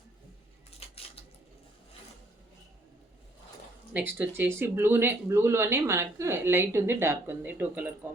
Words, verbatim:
Next వచ్చేసి బ్లూనే బ్లూలోనే మనకు light ఉంది డార్క్ ఉంది టూ కలర్ కాంబినేషన్.